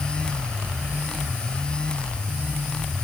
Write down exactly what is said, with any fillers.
(no speech)